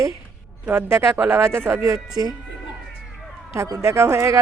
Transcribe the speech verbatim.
রথ দেখা, কলা বাজা সবই হচ্ছে। ঠাকুর দেখা হয়ে গেল।